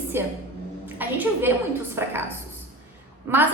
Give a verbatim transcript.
a gente vê muitos fracassos, mas